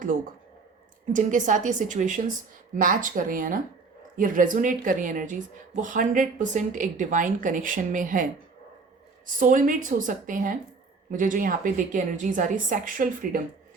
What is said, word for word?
लोग जिनके साथ ये सिचुएशंस मैच कर रही हैं ना, ये रेजोनेट कर रही हैं एनर्जीज, वो हंड्रेड परसेंट एक डिवाइन कनेक्शन में है। सोलमेट्स हो सकते हैं, मुझे जो यहाँ पे देख के एनर्जीज आ रही है, सेक्शुअल फ्रीडम,